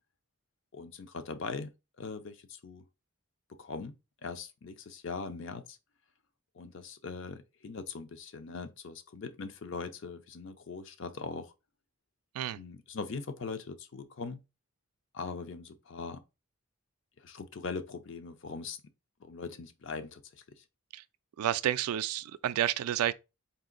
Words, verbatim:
und sind grad dabei, äh, welche zu bekommen, erst nächstes Jahr im März. Und das, äh, hindert so 'n bisschen, ne, so das Commitment für Leute. Wir sind 'ne Großstadt auch. Mhm. Hm, es sind auf jeden Fall paar Leute dazugekommen, aber wir haben so paar, ja, strukturelle Probleme, warum's warum Leute nicht bleiben tatsächlich. Was denkst du, ist an der Stelle, sage ich